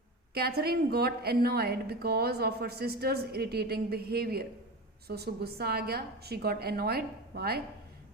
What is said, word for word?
Catherine got annoyed because of her sister's irritating behavior. So उसको गुस्सा आ गया. She got annoyed. Why?